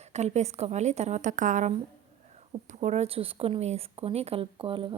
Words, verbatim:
కలిపేసుకోవాలి. తర్వాత కారం ఉప్పు కూడా చూసుకొని వేసుకొని కలుపుకోవాలి.